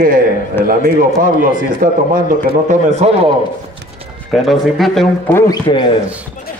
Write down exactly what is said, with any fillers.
El amigo Pablo, si está tomando, que no tome solo, que nos invite un pulque.